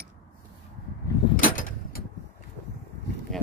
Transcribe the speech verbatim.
Yeah.